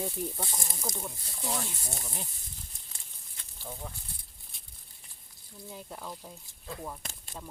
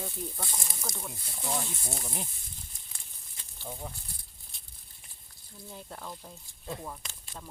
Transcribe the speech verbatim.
พี่ปลาโขงกระโดดคอที่ผูกับนี่เอาวะมันไงก็เอาไปขวกตะ